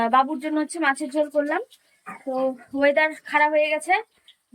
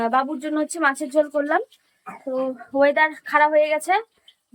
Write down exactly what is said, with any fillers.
বাবুর জন্য হচ্ছে মাছের ঝোল করলাম। তো ওয়েদার খারাপ হয়ে গেছে,